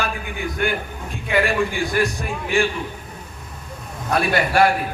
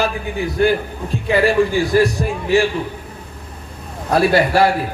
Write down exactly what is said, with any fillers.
que dizer o que queremos dizer sem medo. A liberdade